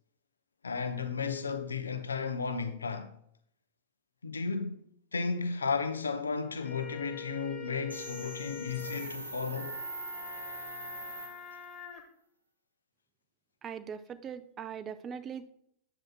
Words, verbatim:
and mess up the entire morning plan. Do you think having someone to motivate you makes routine easier to follow? I definitely, I definitely